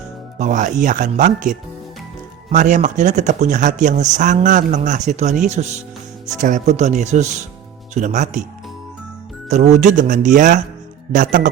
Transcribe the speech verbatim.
bahwa ia akan bangkit, Maria Magdalena tetap punya hati yang sangat mengasihi Tuhan Yesus, sekalipun Tuhan Yesus sudah mati. Terwujud dengan dia datang ke